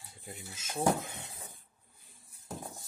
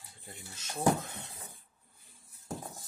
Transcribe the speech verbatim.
Это ремешок.